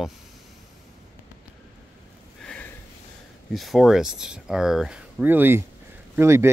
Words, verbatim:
These forests are really, really big.